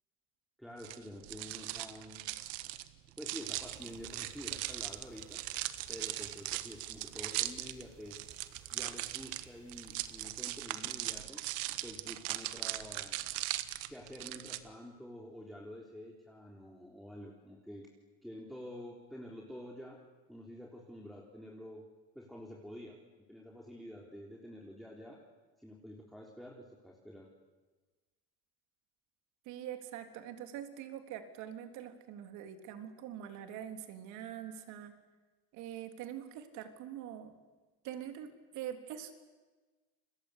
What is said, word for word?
Claro, sí, que no tienen esa, pues sí, esa paciencia como si hubieras hablado ahorita, pero pues creo que sí, es como que todo esa inmediatez ya les gusta y, y un contenido inmediato, pues buscan otra, qué hacer mientras tanto, o ya lo desechan, o, o algo, como que quieren todo, tenerlo todo ya, uno sí se acostumbró a tenerlo, pues cuando se podía, no tenía esa facilidad de, de tenerlo ya, ya, sino pues si tocaba esperar, pues tocaba esperar. Sí, exacto. Entonces digo que actualmente los que nos dedicamos como al área de enseñanza, eh, tenemos que estar como, tener, eh, eso